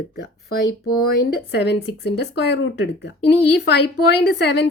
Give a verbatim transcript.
Five point seven സിക്സിന്റെ square root എടുക്കുക. ഇനി ഈ ഫൈവ് പോയിന്റ് സെവൻ